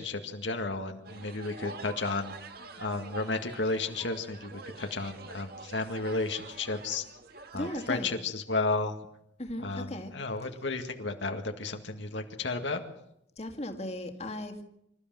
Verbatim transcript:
relationships in general, and maybe we could touch on um, romantic relationships. Maybe we could touch on um, family relationships, um, Yeah, okay. friendships as well. Hmm. Um, Okay. I don't know. What, what do you think about that? Would that be something you'd like to chat about? Definitely. I've